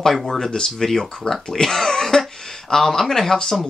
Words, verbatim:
I worded this video correctly. um, I'm gonna have some